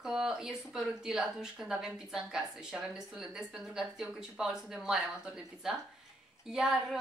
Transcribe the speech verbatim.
că e super util atunci când avem pizza în casă și avem destul de des, pentru că atât eu cât și Paul suntem mari amatori de pizza. Iar